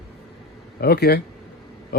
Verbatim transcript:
Okay.